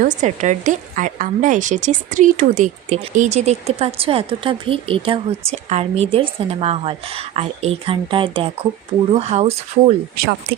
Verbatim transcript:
Saturday আর আমরা এসেছি স্ত্রী টু দেখতে। এই যে দেখতে পাচ্ছ এতটা ভিড়, এটা হচ্ছে আর্মিদের সিনেমা হল আর এইখানটায় দেখো পুরো হাউস ফুল। সব থেকে